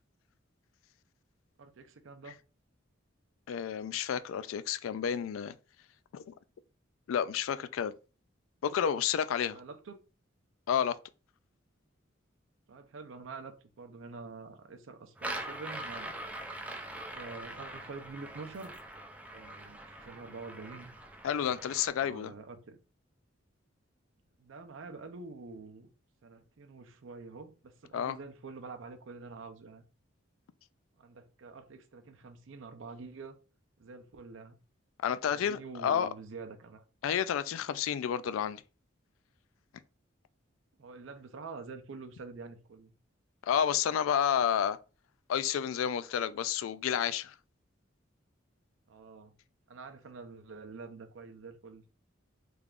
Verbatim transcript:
ار تي اكس كام ده؟ آه مش فاكر. ار تي اكس كان باين آه، لا مش فاكر كام. ممكن ابقى ابص لك عليها. لابتوب؟ اه لابتوب. طيب حلو، انا معايا لابتوب برضه هنا ايسر اسبوع سبعة خمسة جيل اتناشر أربعة وأربعين. حلو، ده انت لسه جايبه ده؟ ار تي اكس ده معايا بقاله سنتين وشوية اهو، بس بقى اه زي الفل بلعب عليه كل اللي انا عاوزه يعني. عندك ار تي اكس تلاتين خمسين أربعة جيجا زي الفل يعني، انا تلاتين عاجبني اه وبزيادة كمان. هي تلاتين خمسين دي برضو اللي عندي. هو اللاب بصراحة زي الفل وبسدد يعني في كله. اه بس انا بقى اي سبعة زي ما قلت لك، بس وجيل عاشر. اه انا عارف، انا اللاب ده كويس زي الفل.